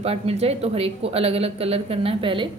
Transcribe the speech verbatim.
Part मिल जाए। तो हर एक को अलग अलग कलर करना है पहले।